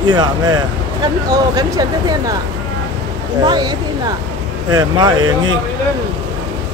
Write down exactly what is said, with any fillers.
银行嘅。咁哦，咁上得聽啦，孖嘢添啦。誒，孖嘢呢？